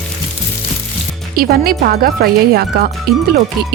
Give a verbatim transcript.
ఇవన్నీ బాగా ఫ్రై అయ్యాక ఇందులోకి